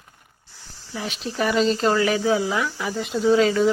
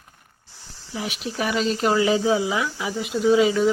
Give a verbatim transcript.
plastic ಆರೋಗ್ಯಕ್ಕೆ ಒಳ್ಳೆಯದು ಅಲ್ಲ, ಆದಷ್ಟು ದೂರ ಇಡುವುದು